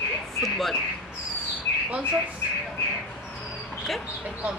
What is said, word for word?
Football. Sponsors? Okay.